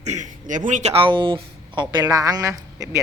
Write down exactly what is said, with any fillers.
เดี๋ยวพรุ่งนี้จะเอาออกไปล้างนะไปเบียด